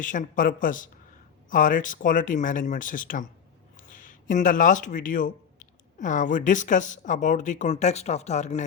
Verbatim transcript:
purpose or its quality management system. In the last video, uh, we discussed about the context of the organization.